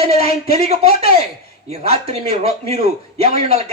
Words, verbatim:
ఆయన తెలియకపోతే ఈ రాత్రి మీరు మీరు ఏమై ఉండాలి?